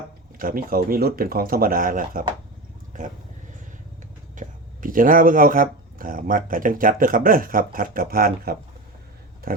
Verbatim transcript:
ก็มีเขามีรุดเป็นของธรรมดาแหละครับครับพิจารณาเบิ่งเอาครับถ้ามักก็จังจัดเด้อครับเด้อครับขัดกับพานครับ